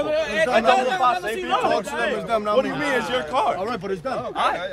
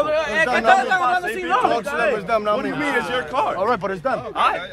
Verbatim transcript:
It's done, it's done, it's done, it's done. What do you mean? It's your car. All right, but it's done. All right.